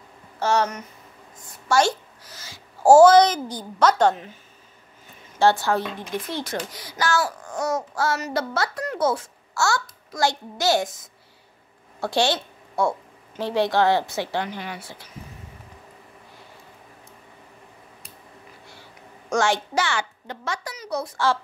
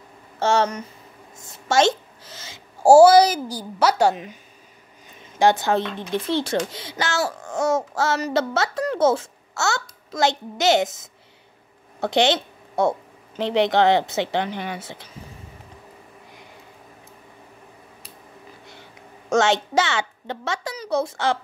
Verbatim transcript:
um, spike or the button. That's how you do the feature. Now, uh, um, the button goes up like this. Okay. Oh, maybe I got it upside down. Hang on a second. Like that. The button goes up